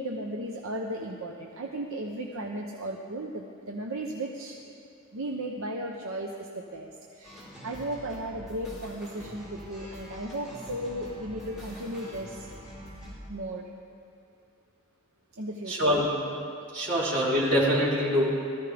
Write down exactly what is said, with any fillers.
the memories are the important. I think every climates are cool. The, the memories which we make by our choice is the best. I hope I had a great conversation with you, and I hope so we need to continue this more in the future. Sure, sure, sure. We'll definitely do.